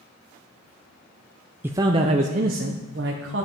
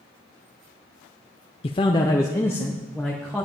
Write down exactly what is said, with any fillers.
He found out I was innocent when I caught